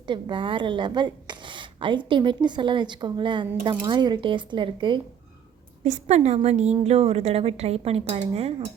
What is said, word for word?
வேறு லெவல் அல்டிமேட்னு சொல்ல வச்சுக்கோங்களேன். அந்த மாதிரி ஒரு டேஸ்ட்டில் இருக்குது. மிஸ் பண்ணாமல் நீங்களும் ஒரு தடவை ட்ரை பண்ணி பாருங்கள்.